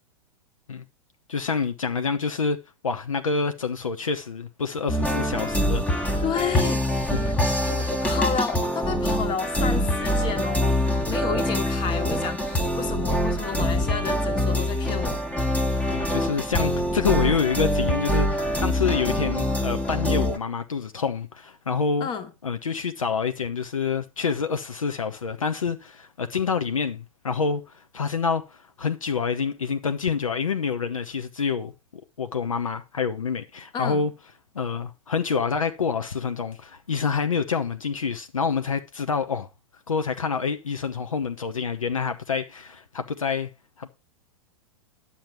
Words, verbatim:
嗯，就像你讲的这样，就是哇，那个诊所确实不是二十四小时的。对，跑了大概跑了三四间哦，没有一间开。我就想，为什么为什么马来西亚的诊所都在骗我？就是像这个，我又有一个经验，就是上次有一天，呃，半夜我妈妈肚子痛，然后嗯呃就去找了一间，就是确实是二十四小时的，但是呃进到里面，然后发现到很久啊，已经已经登记很久啊，因为没有人了，其实只有我我跟我妈妈还有我妹妹，然嗯后呃很久啊，大概过了十分钟，医生还没有叫我们进去，然后我们才知道哦，过后才看到，哎，医生从后门走进来，原来他不在，他不在。他